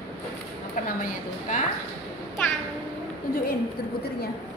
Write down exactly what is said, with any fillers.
Apa namanya itu, Kak? Tunjukin butir-butirnya.